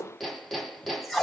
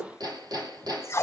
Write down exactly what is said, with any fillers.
(no speech)